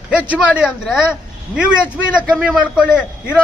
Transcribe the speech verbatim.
ಹೆಚ್ಚು ಮಾಡಿ ಅಂದ್ರೆ ನೀವು ಎಚ್ ಬಿನ ಕಮ್ಮಿ ಮಾಡ್ಕೊಳ್ಳಿ. ಇರೋ